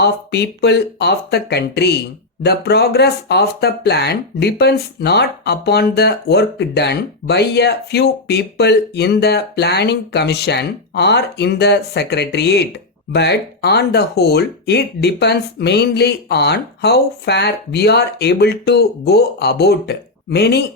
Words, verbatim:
of people of the country. The progress of the plan depends not upon the work done by a few people in the planning commission or in the secretariat, but on the whole it depends mainly on how far we are able to go about. Many